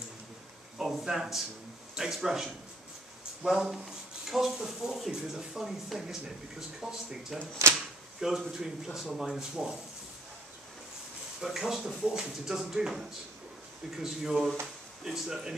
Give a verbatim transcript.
of that expression? Well, cos plus four theta is a funny thing, isn't it? Because cos theta goes between plus or minus one. But cos to four theta doesn't do that, because you're, it's a, an